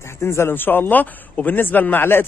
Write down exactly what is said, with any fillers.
هتنزل ان شاء الله. وبالنسبه لمعلقه